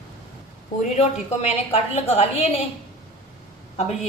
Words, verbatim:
पूरी रोटी को मैंने कट लगा लिए ने। अब ये